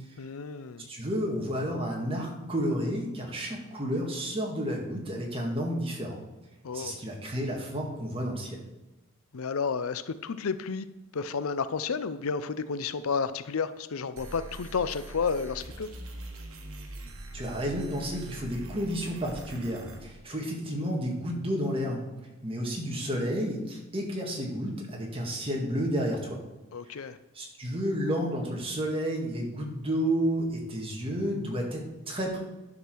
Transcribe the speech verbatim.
Si Mmh. tu veux, on voit alors un arc coloré car chaque couleur sort de la goutte avec un angle différent. C'est ce qui va Oh. créer la forme qu'on voit dans le ciel. Mais alors, heu, est-ce que toutes les pluies peuvent former un arc-en-ciel ou bien il faut des conditions particulières? Parce que j'en vois pas tout le temps à chaque fois, heu, lorsqu'il pleut. Tu as raison de penser qu'il faut des conditions particulières. Il faut effectivement des gouttes d'eau dans l'air, mais aussi du soleil qui éclaire ces gouttes avec un ciel bleu derrière toi. OK. Si tu veux, l'angle entre le soleil, les gouttes d'eau et tes yeux doit être très